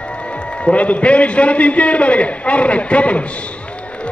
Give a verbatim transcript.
Vanuit het Belgisch dan het team Keerbergen, Arne Kappens.